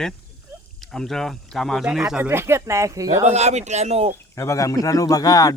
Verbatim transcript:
आमचं काम अजूनही चालू आहे. हे बघा मित्रांनो हे बघा मित्रांनो बघा